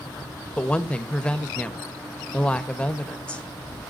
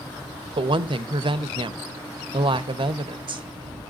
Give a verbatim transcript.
But one thing prevented him: the lack of evidence.